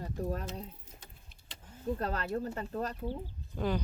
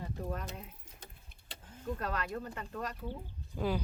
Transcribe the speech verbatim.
ตัวเลยกูกะว่าอยู่มันตั้งตัวกูอืม